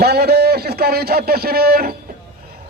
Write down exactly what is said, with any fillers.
বাংলাদেশ ইসলামী ছাত্র শিবির